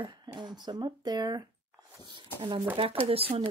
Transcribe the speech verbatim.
and some up there. And on the back of this one,